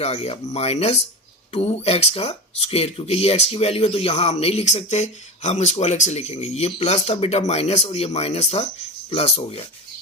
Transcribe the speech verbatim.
आ गया minus two x का square, क्योंकि ये एक्स की वैल्यू है तो यहाँ हम नहीं लिख सकते, हम इसको अलग से लिखेंगे। ये प्लस था बेटा माइनस और ये माइनस था प्लस हो गया।